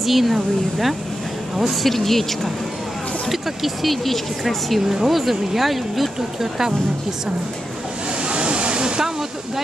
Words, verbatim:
Резиновые, да? А вот сердечко. Ух ты, какие сердечки красивые, розовые. Я люблю Токио Тава написано. Вот там вот